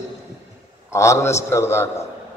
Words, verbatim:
RNS దాకా